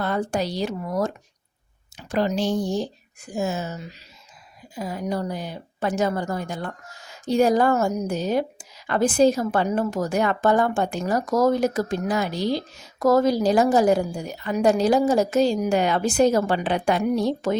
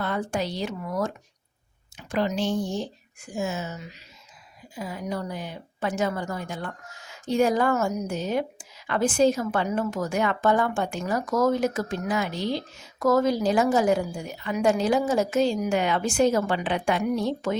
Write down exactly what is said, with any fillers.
பால், தயிர், மோர், அப்புறம் நெய், இன்னொன்று பஞ்சாமிர்தம், இதெல்லாம் இதெல்லாம் வந்து அபிஷேகம் பண்ணும்போது அப்போல்லாம் பார்த்திங்கன்னா கோவிலுக்கு பின்னாடி கோவில் நிலங்கள் இருந்தது. அந்த நிலங்களுக்கு இந்த அபிஷேகம் பண்ணுற தண்ணி போய்